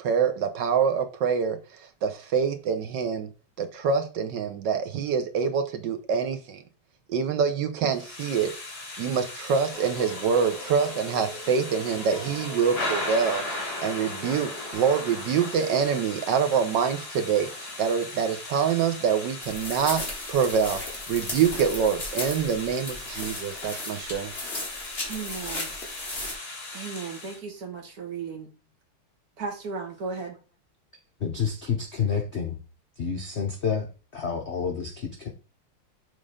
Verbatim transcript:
prayer, the power of prayer, the faith in him, the trust in him that he is able to do anything. Even though you can't see it, you must trust in his word, trust and have faith in him that he will prevail. And rebuke, Lord, rebuke the enemy out of our minds today that, are, that is telling us that we cannot prevail. Rebuke it, Lord, in the name of Jesus. That's my share. Amen. Amen. Thank you so much for reading. Pastor Ron, go ahead. It just keeps connecting. Do you sense that? How all of this keeps connecting?